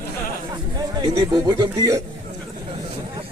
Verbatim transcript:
Hindi bubot ang diyan.